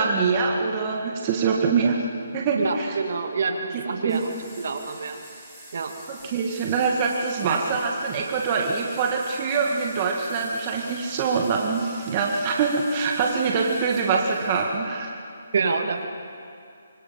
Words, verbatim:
am Meer oder ist das überhaupt am Meer? Ja, genau. Ja, das ist am Meer. Okay. Das ist auch am Meer. Ja. Okay, schön. Das heißt, das Wasser hast du in Ecuador eh vor der Tür und in Deutschland wahrscheinlich nicht so. Und dann ja, hast du hier dafür die Wasserkarten. Genau, da